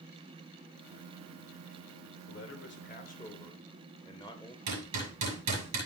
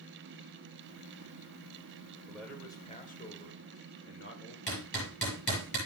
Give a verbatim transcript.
The letter was passed over, and not only